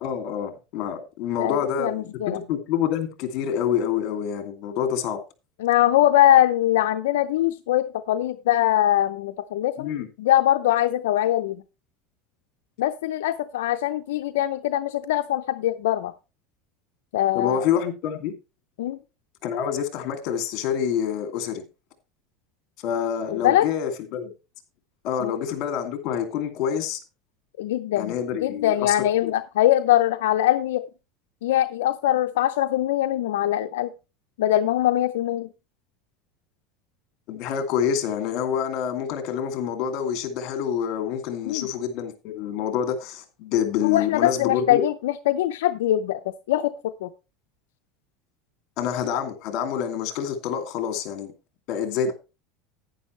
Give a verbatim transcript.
اه اه ما الموضوع ده فهي مشكلة. بتبقوا بتطلبوا ده كتير قوي قوي قوي، يعني الموضوع ده صعب. ما هو بقى اللي عندنا دي شوية تقاليد بقى متخلفة، امم. دي برضو عايزة توعية ليها. بس للأسف عشان تيجي تعمل كده مش هتلاقي أصلا حد يحضرها. ف طب هو في واحد صاحبي م? كان عاوز يفتح مكتب استشاري آه، أسري، فلو البلد. جه في البلد، اه م. لو جه في البلد عندكم هيكون كويس. يعني جدا يقدر جدا، يعني يأثر فيه. يبقى هيقدر على الأقل ي- ي- يأثر في عشرة في المية منهم على الأقل، بدل ما هم مية في المية. دي حاجة كويسة، يعني هو أنا ممكن أكلمه في الموضوع ده ويشد حلو، وممكن م. نشوفه جدا في الموضوع ده. ب- هو احنا بس بالمناسبة برضو محتاجين محتاجين حد يبدأ بس ياخد خطوة. أنا هدعمه هدعمه لأن مشكلة الطلاق خلاص يعني بقت زي